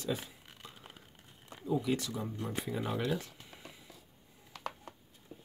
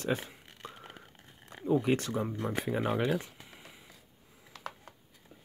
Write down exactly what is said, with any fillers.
F. Oh, geht sogar mit meinem Fingernagel jetzt.